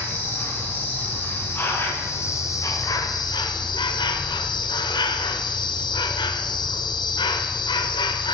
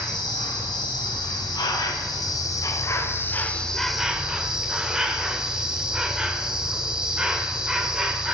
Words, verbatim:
(no speech)